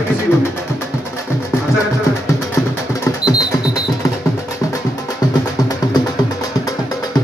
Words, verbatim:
किसी को भी अच्छा अच्छा